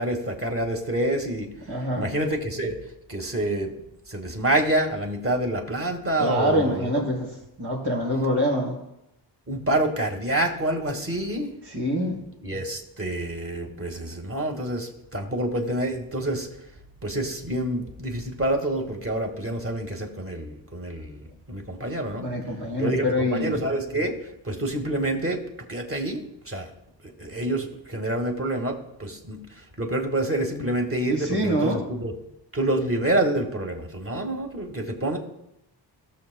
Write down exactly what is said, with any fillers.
esta carga de estrés y Ajá. imagínate que se, que se, se desmaya a la mitad de la planta. Claro, o, imagino, pues, no, tremendo problema. Un paro cardíaco, algo así. Sí. Y este, pues, no, entonces tampoco lo pueden tener, entonces, pues es bien difícil para todos porque ahora pues ya no saben qué hacer con el, con el, con el compañero, ¿no? Con el compañero. Yo dije, pero compañero, y... ¿sabes qué? Pues tú simplemente, tú quédate allí, o sea, ellos generaron el problema, pues lo peor que puedes hacer es simplemente irte, sí, porque ¿no? entonces tú, tú los liberas del problema. Entonces, no, no, no, que te pongan.